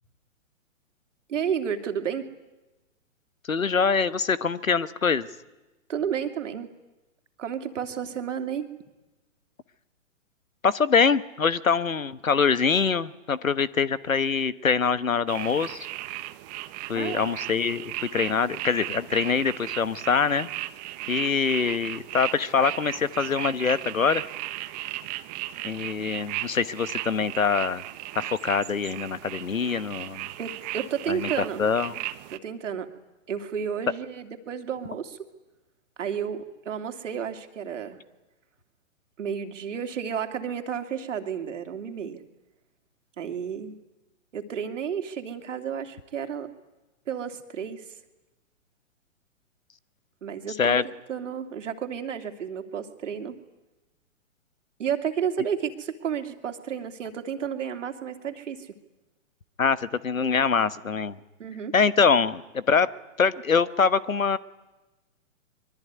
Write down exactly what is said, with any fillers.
E aí, Igor, tudo bem? Tudo jóia. E você, como que anda as coisas? Tudo bem também. Como que passou a semana aí? Passou bem. Hoje tá um calorzinho. Então aproveitei já pra ir treinar hoje na hora do almoço. Ah, Fui, é? almocei e fui treinar. Quer dizer, treinei, depois fui almoçar, né? E tava pra te falar, comecei a fazer uma dieta agora. E não sei se você também tá, tá focada aí ainda na academia, no, Eu, eu tô na tentando. alimentação. Tô tentando. Eu fui hoje depois do almoço. Aí eu, eu almocei, eu acho que era meio-dia. Eu cheguei lá, a academia tava fechada ainda, era uma e meia. Aí eu treinei, cheguei em casa, eu acho que era pelas três. Mas eu tô Certo. tentando. Já comi, né? Já fiz meu pós-treino. E eu até queria saber o que que você come de pós-treino, assim. Eu tô tentando ganhar massa, mas tá difícil. Ah, você tá tentando ganhar massa também. Uhum. É, então, é pra, pra, eu tava com uma